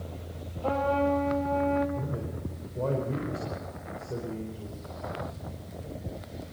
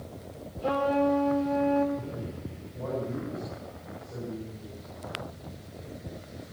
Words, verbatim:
Why weeks? So